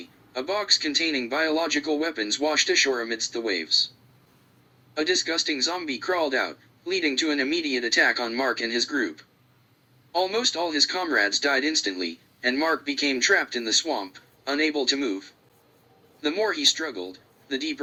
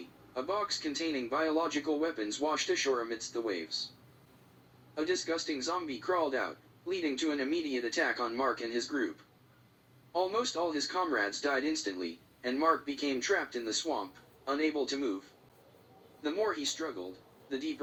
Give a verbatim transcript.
A box containing biological weapons washed ashore amidst the waves. A disgusting zombie crawled out, leading to an immediate attack on Mark and his group. Almost all his comrades died instantly, and Mark became trapped in the swamp, unable to move. The more he struggled, the deeper